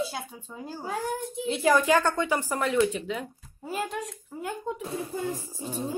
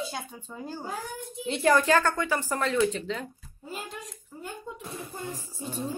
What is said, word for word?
Сейчас там сломила. Витя, а у тебя какой там самолетик, да? У меня тоже, у меня какой-то прикольный светильник.